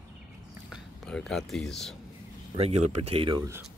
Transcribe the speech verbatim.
But I got these regular potatoes